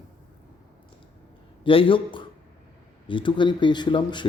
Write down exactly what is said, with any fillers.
যাই হোক, যেটুকানি পেয়েছিলাম